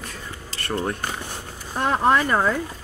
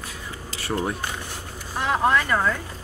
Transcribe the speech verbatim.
Surely. Uh, I know.